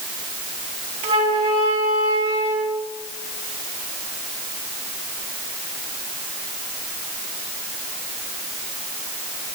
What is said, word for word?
(no speech)